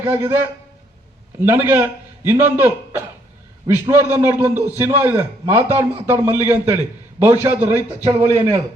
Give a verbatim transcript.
ನನಗೆ ಇನ್ನೊಂದು ವಿಷ್ಣುವರ್ಧನ್ ಅವ್ರದ್ದು ಒಂದು ಸಿನಿಮಾ ಇದೆ, ಮಾತಾಡ್ ಮಾತಾಡ್ ಮಲ್ಲಿಗೆ ಅಂತೇಳಿ, ಬಹುಶಃ ಅದು ರೈತ ಚಳವಳಿಯೇನೇ ಅದು.